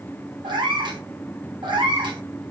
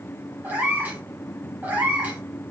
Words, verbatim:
(no speech)